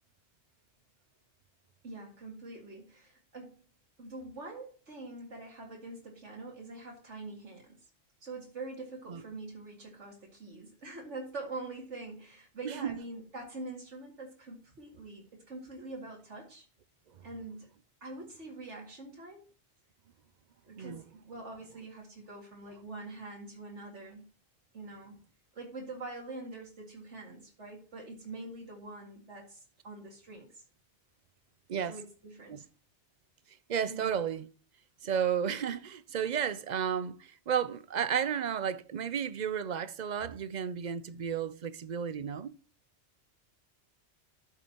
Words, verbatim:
Yeah, completely. Uh, the one thing that I have against the piano is I have tiny hands. So it's very difficult for me to reach across the keys. That's the only thing. But yeah, I mean, that's an instrument that's completely, it's completely about touch. And I would say reaction time because, Mm. well, obviously you have to go from like one hand to another, you know. Like with the violin, there's the two hands, right? But it's mainly the one that's on the strings. So Yes. it's different. Yes. Yes, totally. So, so yes. Um, well, I, I don't know. Like maybe if you relax a lot, you can begin to build flexibility. No.